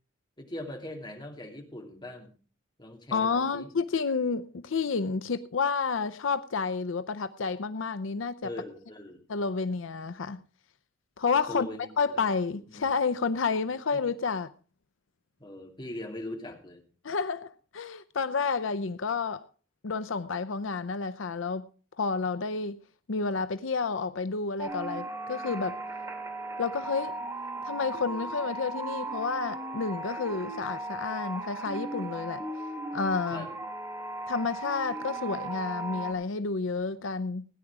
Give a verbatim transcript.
ไปเที่ยวประเทศไหนนอกจากญี่ปุ่นบ้างลองแชอ๋อร์มาสิที่จริงที่หญิงคิดว่าชอบใจหรือว่าประทับใจมากๆนี้น่าจะเอประเทศอเออสโลเวเนียค่ะเพราะว่าคนสโลเวเนียไม่ค่อยไปใช่คนไทยไม่ค่อยรู้จัก เออพี่ยังไม่รู้จักเลย ตอนแรกอะหญิงก็โดนส่งไปเพราะงานนั่นแหละค่ะแล้วพอเราได้มีเวลาไปเที่ยวออกไปดูอะไรต่ออะไรก็คือแบบเราก็เฮ้ยทำไมคนไม่ค่อยมาเที่ยวที่นี่เพราะว่าหนึ่งก็คือสะอาดสะอ้านคล้ายๆญี่ปุ่นเลยแหละอ่าครับธรรมชาติก็สวยงามมีอะไรให้ดูเยอะกัน